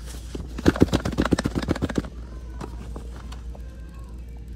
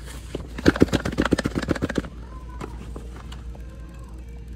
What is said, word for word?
(no speech)